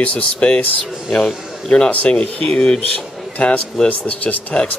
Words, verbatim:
Use of space, you know, you're not seeing a huge task list that's just text.